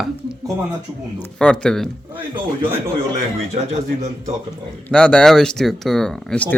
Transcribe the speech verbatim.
Come Foarte bine. I know, I know your language. I just didn't talk about it. Da, da, eu știu, tu știu.